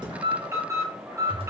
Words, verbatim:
(no speech)